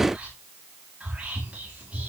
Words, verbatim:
Don't end this video.